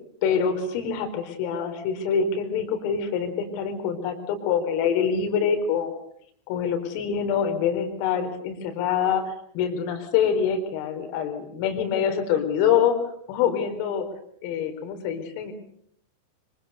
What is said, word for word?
pero sí las apreciaba, sí decía: "Oye, qué rico, qué diferente estar en contacto con el aire libre, con con el oxígeno, en vez de estar encerrada viendo una serie que al al mes y medio se te olvidó, o viendo, eh, ¿cómo se dicen?